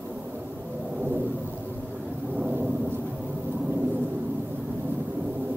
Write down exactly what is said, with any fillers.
(no speech)